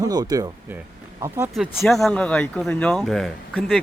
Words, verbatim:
상가 어때요? 예. 아파트 지하 상가가 있거든요. 네. 근데